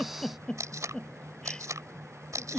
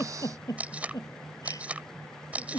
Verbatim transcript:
(no speech)